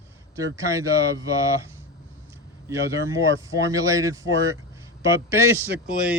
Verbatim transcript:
they're kind of, uh, you know, they're more formulated for it. But basically,